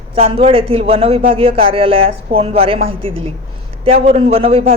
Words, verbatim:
चांदवड येथील वनविभागीय कार्यालयास फोनद्वारे माहिती दिली। त्यावरून वनविभाग